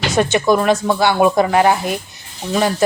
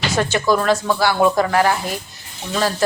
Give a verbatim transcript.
स्वच्छ करूनच मग आंघोळ करणार आहे. मग नंतर